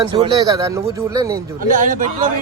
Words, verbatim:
చూడలే కదా, నువ్వు చూడలే, నేను చూడలే.